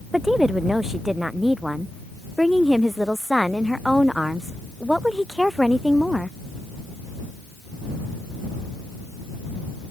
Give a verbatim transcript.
But David would know she did not need one. Bringing him his little son in her own arms, what would he care for anything more?